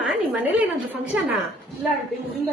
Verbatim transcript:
ನಿಮ್ಮ ಮನೇಲಿ ಏನಾದ್ರು ಫಂಕ್ಷನಾ? ಇಲ್ಲ